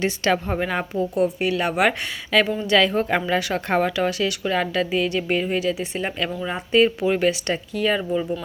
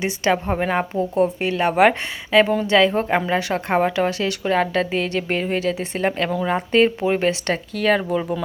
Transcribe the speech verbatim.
Disturb হবে না, আপু কফি লাভার। এবং যাই হোক আমরা সব খাওয়া টাওয়া শেষ করে আড্ডা দিয়ে যে বের হয়ে যাইতেছিলাম এবং রাতের পরিবেশটা কি আর বলবো।